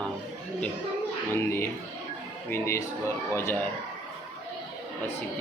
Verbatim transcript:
મંદિર વિંદેશ્વર ઓજાર પછી